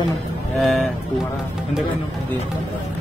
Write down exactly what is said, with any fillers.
Eh, hindi ka, hindi.